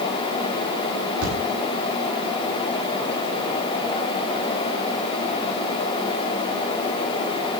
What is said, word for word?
(no speech)